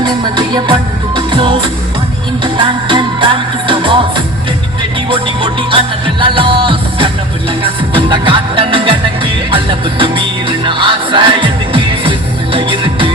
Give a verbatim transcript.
Money in the bank and bank is the boss. Teddy voti voti anadala loss. Kanavula kasu vanda kaatana ganakku alavu meerna aasa edukku swiss la irukku